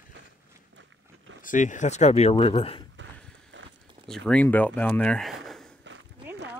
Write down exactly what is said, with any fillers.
See, that's got to be a river. There's a green belt down there. Green belt?